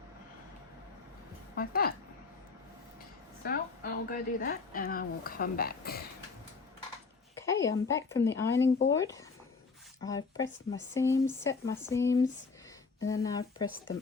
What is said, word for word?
like that. So I'll go do that and I will come back. Okay, I'm back from the ironing board. I've pressed my seams, set my seams, and then I've pressed them